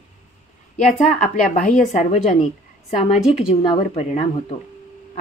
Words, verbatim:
याचा आपल्या बाह्य सार्वजनिक सामाजिक जीवनावर परिणाम होतो.